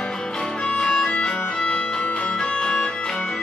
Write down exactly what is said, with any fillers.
(no speech)